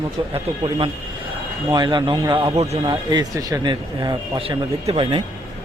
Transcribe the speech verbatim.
মতো এত পরিমাণ ময়লা নোংরা আবর্জনা এই স্টেশনের পাশে আমরা দেখতে পাই নাই।